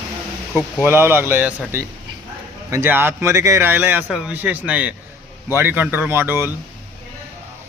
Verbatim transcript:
खूप खोलावं लागलं यासाठी, म्हणजे आतमध्ये काही राहिलं आहे असं विशेष नाही आहे. Body control module,